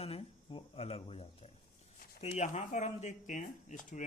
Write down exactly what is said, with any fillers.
है वो अलग हो जाता है। तो यहाँ पर हम देखते हैं स्टूडेंट